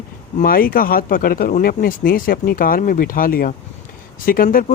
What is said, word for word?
माई का हाथ पकड़कर उन्हें अपने स्नेह से अपनी कार में बिठा लिया। सिकंदरपुर